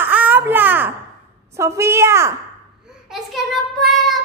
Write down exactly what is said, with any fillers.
¡Habla! ¡Sofía! Es que no puedo.